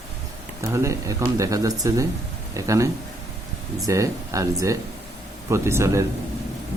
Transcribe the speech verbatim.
তাহলে এখন দেখা যাচ্ছে যে এখানে জে আর জে প্রতিচলের